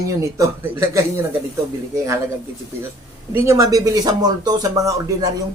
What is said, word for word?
nyo nito, ilagay nyo na ganito, bili kayong halagang fifty pesos. Hindi nyo mabibili sa mall to, sa mga ordinaryong